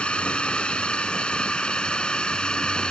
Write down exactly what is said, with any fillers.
(no speech)